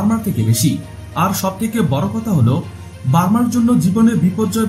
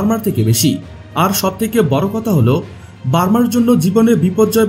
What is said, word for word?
বার্মার থেকে বেশি। আর সবথেকে বড় কথা হলো বার্মার জন্য জীবনের বিপর্যয়